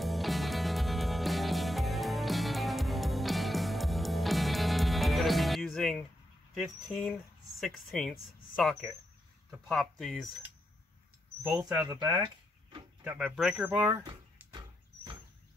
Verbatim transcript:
I'm going to be using fifteen sixteenths socket to pop these bolts out of the back. Got my breaker bar.